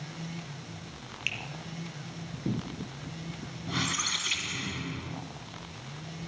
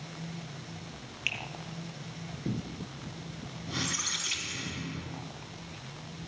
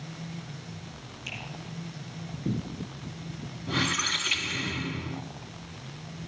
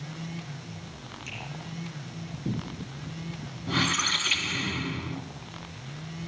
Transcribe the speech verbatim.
(no speech)